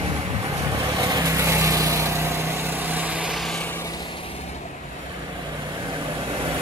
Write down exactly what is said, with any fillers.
(no speech)